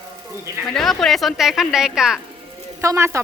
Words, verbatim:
มาเด้อผู้ใดสนใจขั้นใดกะโทรมาสอบ